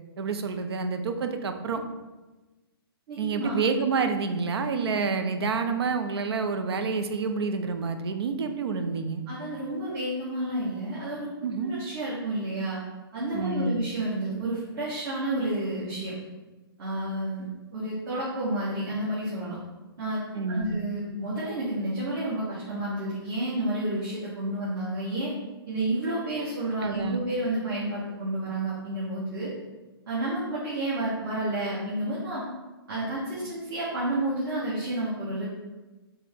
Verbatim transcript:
எப்படி சொல்றது? அந்த தூக்கத்துக்கு அப்புறம் நீங்க எப்படி வேகமா இருந்தீங்களா? இல்ல நிதானமா உங்களால ஒரு வேலைய செய்ய முடியுதுங்கிற மாதிரி நீங்க எப்படி உணர்ந்தீங்க? அதாவது ரொம்ப வேகமாலாம் இல்ல. அது ஒரு ம்ஹ்ம். புத்துணர்ச்சியா இருக்கும் இல்லையா? அந்த மாரி ஒரு ம். விஷயம் இருந்தது. ஒரு ஃப்ரெஷ்ஷான ஒரு விஷயம். ஆ ஒரு தொடக்கம் மாதிரி, அந்த மாரி சொல்லலாம். நான் அது ம். முதல்ல எனக்கு நிஜமாலே ரொம்ப கஷ்டமா இருந்தது. ஏன் இந்த மாரி ஒரு விஷயத்த கொண்டு வந்தாங்க? ஏன் இத இவ்ளோ பேர் சொல்றாங்க? இவ்ளோ அதான். பேர் வந்து பயன்பாட்டுக்கு கொண்டு வராங்க அப்படிங்கிறபோது, அ நமக்கு மட்டும் ஏன் வர் வரல? அப்படிங்கும்போது நான் அத கன்சிஸ்டன்ஸியா பண்ணும்போது தான் அந்த விஷயம் நமக்கு ஒரு